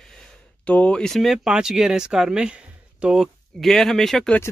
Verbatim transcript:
तो इसमें पांच गियर हैं इस कार में। तो गियर हमेशा क्लच